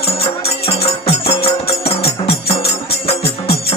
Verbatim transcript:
(no speech)